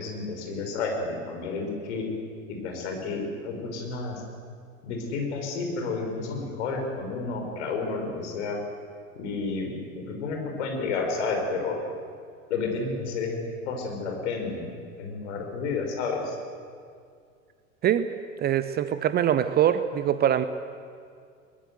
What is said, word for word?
Investigasi familiari y pensar que hay personas distintas, sí, pero incluso mejores con uno, para uno, lo que sea, y los perfumes no pueden llegar, ¿sabes? Pero lo que tienes que hacer es concentrarte en, en mejorar tu vida, ¿sabes? Sí, es enfocarme en lo mejor, digo, para